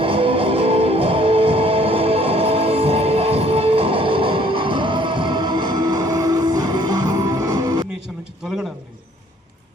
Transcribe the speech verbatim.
నుంచి తొలగడం లేదు.